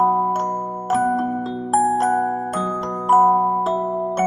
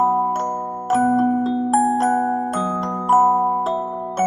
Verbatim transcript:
(no speech)